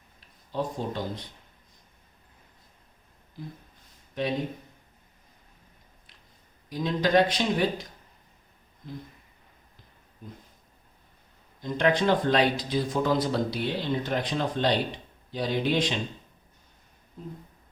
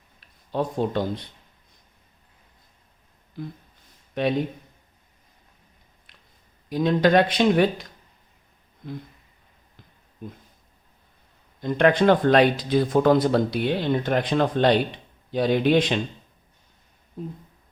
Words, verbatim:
Of photons. पहली, इन interaction with interaction of light, जो photon से बनती है, इन इंटरेक्शन ऑफ लाइट या रेडिएशन